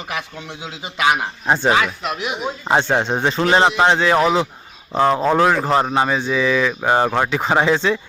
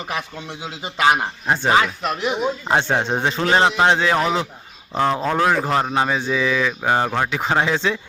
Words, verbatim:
কাজকর্মে জড়িত তা না। আচ্ছা আচ্ছা আচ্ছা, শুনলেন আপনারা যে অল অলরের ঘর নামে যে ঘরটি করা হয়েছে